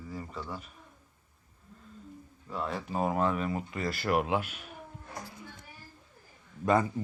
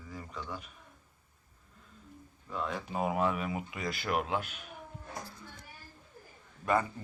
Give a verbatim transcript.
Bildiğim kadar gayet normal ve mutlu yaşıyorlar. Ben